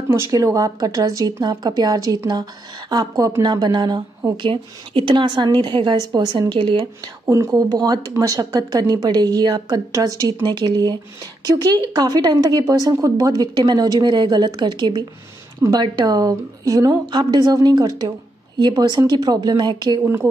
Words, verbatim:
मुश्किल होगा आपका ट्रस्ट जीतना, आपका प्यार जीतना, आपको अपना बनाना। ओके, इतना आसान नहीं रहेगा इस पर्सन के लिए, उनको बहुत मशक्क़त करनी पड़ेगी आपका ट्रस्ट जीतने के लिए, क्योंकि काफ़ी टाइम तक ये पर्सन खुद बहुत विक्टिम एनर्जी में रहे गलत करके भी। बट यू नो आप डिज़र्व नहीं करते हो। ये पर्सन की प्रॉब्लम है कि उनको